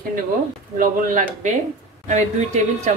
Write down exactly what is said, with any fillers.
নেব। লবণ লাগবে আমি দুই টেবিল চামচ